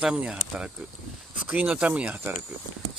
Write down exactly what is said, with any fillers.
ために働く。救いのために働く。